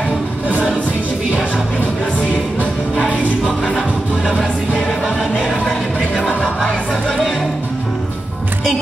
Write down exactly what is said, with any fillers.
Nos anos vinte viaja pelo Brasil. Carne de boca na cultura brasileira, bananeira, pele preta, batapá e sanfoneiro.